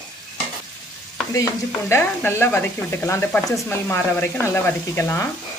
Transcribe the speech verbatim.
இந்த இஞ்சி பூண்டை நல்லா வதக்கி விட்டுக்கலாம். அந்த பச்சை ஸ்மெல் மாற வரைக்கும் நல்லா வதக்கிக்கலாம்.